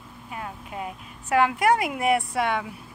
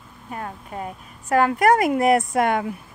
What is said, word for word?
Okay, so I'm filming this um,